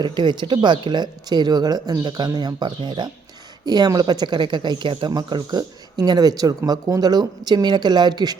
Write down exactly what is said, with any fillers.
പുരട്ടി വെച്ചിട്ട് ബാക്കിയുള്ള ചേരുവകൾ എന്തൊക്കെയാണെന്ന് ഞാൻ പറഞ്ഞുതരാം. ഈ നമ്മൾ പച്ചക്കറിയൊക്കെ കഴിക്കാത്ത മക്കൾക്ക് ഇങ്ങനെ വെച്ച് കൊടുക്കുമ്പോൾ കൂന്തളും ചെമ്മീനൊക്കെ എല്ലാവർക്കും ഇഷ്ടം